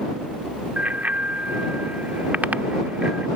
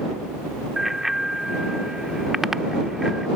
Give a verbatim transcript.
(no speech)